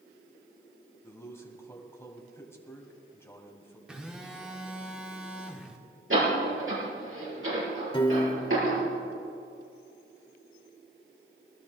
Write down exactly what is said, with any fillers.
The Lewis and Clark Club of Pittsburgh, John M. Phillips.